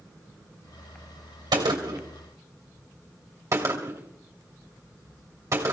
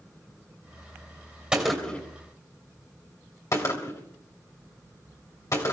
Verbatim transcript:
(no speech)